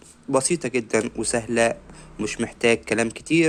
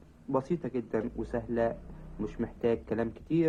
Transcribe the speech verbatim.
بسيطة جدا وسهلة، مش محتاج كلام كتير.